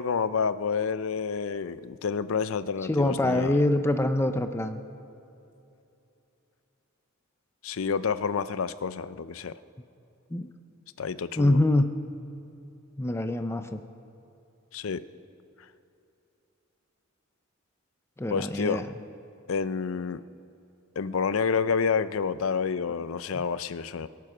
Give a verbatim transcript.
como para poder eh, tener planes alternativos. Sí, como para también. ir preparando otro plan. Sí, otra forma de hacer las cosas, lo que sea. Está ahí todo chulo. Uh-huh. Me la lía mazo. Sí. Pero pues tío, en, en Polonia creo que había que votar hoy o no sé, algo así me suena.